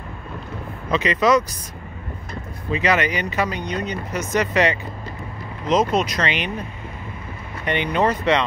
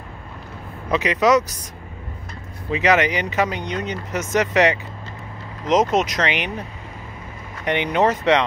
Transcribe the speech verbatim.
Okay, folks, we got an incoming Union Pacific local train heading northbound.